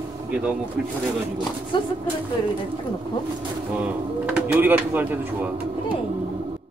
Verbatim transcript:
이게 너무 불편해가지고. 소스 크로스를 그냥 찍어놓고? 어. 요리 같은 거 할 때도 좋아. 그래.